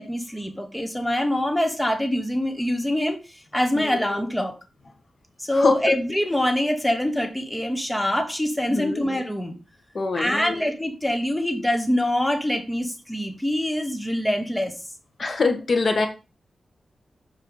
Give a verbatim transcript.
me sleep. Okay, so my mom has started using me, using him as my alarm clock. So every morning at seven thirty a m sharp, she sends him to my room. Oh my And God. let me tell you, he does not let me sleep. He is relentless. Till the time